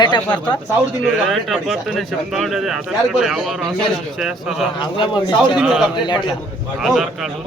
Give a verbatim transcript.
date of birth ಸಾವಿರದ ಇನ್ನೂರು date of birth ನೇ ಶಬ್ದ ಇದೆ ಅದಕ್ಕೆ ಯಾವ ಆಧಾರ್ ಕಾರ್ಡ್